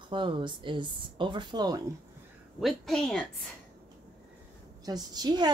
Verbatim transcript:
clothes is overflowing with pants. Because she had